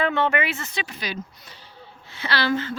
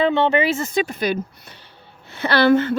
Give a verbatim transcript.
Mulberry's a superfood. Um,